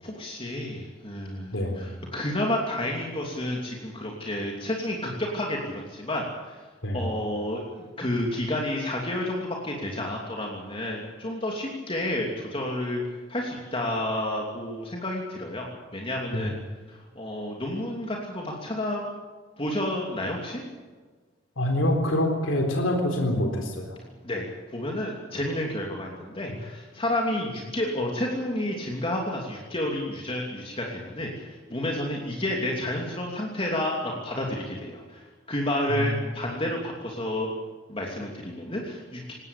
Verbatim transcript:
혹시 음 네. 그나마 다행인 것은 지금 그렇게 체중이 급격하게 늘었지만 네. 어 그 기간이 사 개월 정도밖에 되지 않았더라면은 좀 더 쉽게 조절을 할 수 있다고 생각이 들어요. 왜냐하면은 네. 어 논문 같은 거 막 찾아보셨나요, 혹시? 아니요. 그렇게 찾아보지는 못했어요. 네. 보면은 재밌는 결과가 있는데 사람이 육 개 어 체중이 증가하고 나서 육 개월이 유저 유지가 되면은 몸에서는 '이게 내 자연스러운 상태다.'라고 받아들이게 돼요. 그 말을 아. 반대로 바꿔서 말씀을 드리면은 육